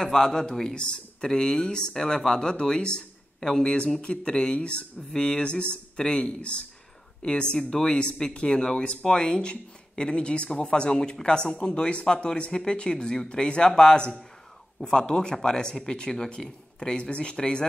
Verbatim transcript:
elevado a dois. três elevado a dois é o mesmo que três vezes três. Esse dois pequeno é o expoente. Ele me diz que eu vou fazer uma multiplicação com dois fatores repetidos. E o três é a base, o fator que aparece repetido aqui. três vezes três é